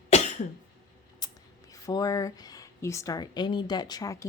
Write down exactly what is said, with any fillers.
Before you start any debt tracking